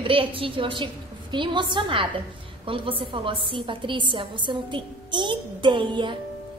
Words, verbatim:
Lembrei aqui que eu achei, fiquei emocionada quando você falou assim, Patrícia, você não tem ideia